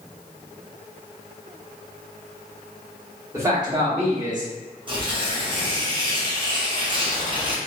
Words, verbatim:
The fact about me is,